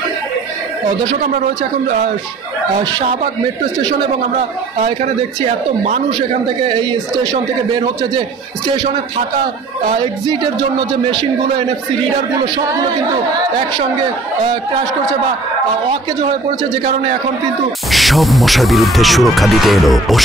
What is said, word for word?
দর্শক আমরা রয়েছে এখন শাহবাগ মেট্রো স্টেশন এবং আমরা এখানে দেখছি এত মানুষ এখান থেকে এই স্টেশন থেকে বের হচ্ছে যে স্টেশনে থাকা এক্সিটের জন্য যে মেশিনগুলো এনএফসি রিডারগুলো সবগুলো কিন্তু একসঙ্গে ক্র্যাশ করছে বা অকেজো হয়ে পড়েছে, যে কারণে এখন কিন্তু সব মশার বিরুদ্ধে সুরক্ষা দিতে এলো